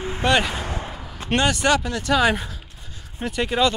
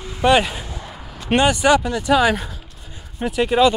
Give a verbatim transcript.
but I'm not stopping the time. I'm gonna take it all the way.